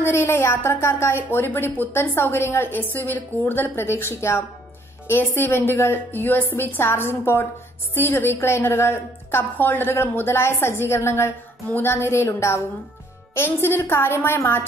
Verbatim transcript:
നിരയിലെ യാത്രക്കാർക്കായി ഒരുപിടി പുത്തൻ സൗകര്യങ്ങൾ എസ് യു വിയിൽ കൂടുതൽ പ്രതീക്ഷിക്കാം. A C വെന്റുകൾ, U S B charging port, seat റീക്ലൈനറുകൾ, cup ഹോൾഡറുകൾ മുതലായ സജ്ജീകരണങ്ങൾ മൂന്നാം നിരയിലുണ്ടാവും. എഞ്ചിനിൽ കാര്യമായ മാറ്റം